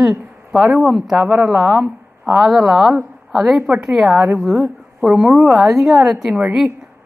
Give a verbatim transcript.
பருவம் தவறலாம். ஆதலால் அதை பற்றிய அறிவு ஒரு முழு அதிகாரத்தின் வழி